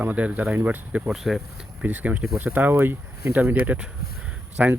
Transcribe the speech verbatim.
আমাদের যারা ইউনিভার্সিটিতে পড়ছে ফিজিক্স কেমিস্ট্রি পড়ছে তারা ওই ইন্টারমিডিয়েটেড সায়েন্স